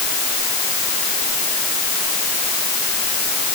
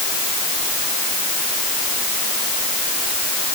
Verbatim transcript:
(no speech)